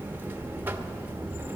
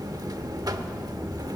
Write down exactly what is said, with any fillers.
(no speech)